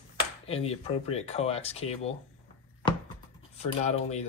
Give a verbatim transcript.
and the appropriate coax cable for not only the